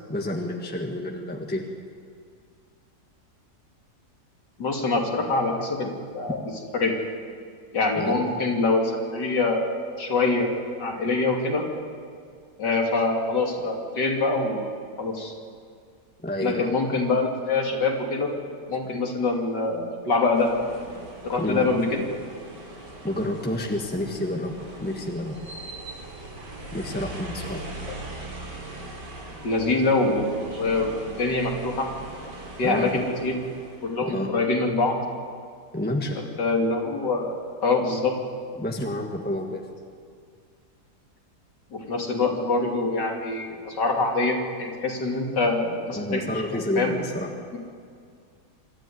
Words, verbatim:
مثلا من شيء من الأوتيل؟ بص أنا بصراحة على حسب السفرية، يعني ممكن لو السفرية شوية عائلية وكده آه، فخلاص بقى اوتيل بقى وخلاص. لكن أيوه. ممكن بقى لو فيها شباب وكده ممكن مثلا آه، نطلع بقى ده. رحت ده مم. قبل كده. ما جربتهاش لسه، نفسي أجربها، نفسي أجربها، نفسي أروح مع أصحابي. لذيذة والدنيا مفتوحة، فيها اه أماكن كتير كلهم اه قريبين من بعض. الممشى. فاللي هو اه بالظبط. بسمع عنها كل الناس. وفي نفس الوقت برضه يعني أسعارها عادية، يعني تحس إن أنت مثلا اه تكتب أسعار في رخيصة جدا حمام. الصراحة.